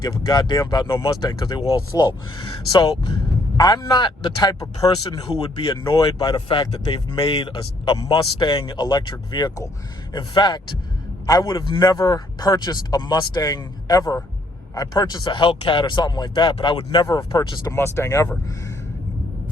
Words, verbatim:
give a goddamn about no Mustang because they were all slow. So I'm not the type of person who would be annoyed by the fact that they've made a, a Mustang electric vehicle. In fact, I would have never purchased a Mustang ever. I purchased a Hellcat or something like that, but I would never have purchased a Mustang ever.